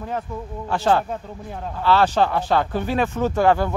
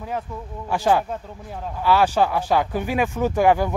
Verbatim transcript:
România, cu o, așa, România, așa, așa. Când vine flutură, avem